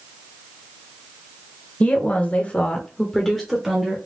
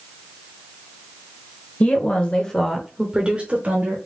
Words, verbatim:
He it was, they thought, who produced the thunder